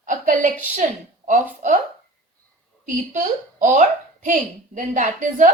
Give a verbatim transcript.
a collection of a people or thing, then that is a